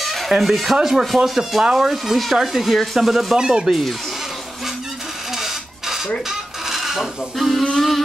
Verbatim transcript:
And because we're close to flowers, we start to hear some of the bumblebees.